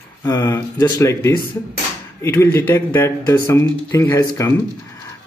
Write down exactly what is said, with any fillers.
uh, just like this, it will detect that the something has come